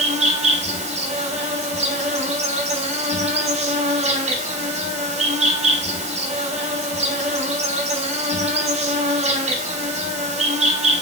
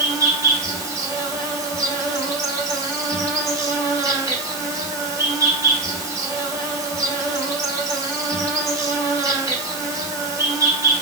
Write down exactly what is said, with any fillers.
(no speech)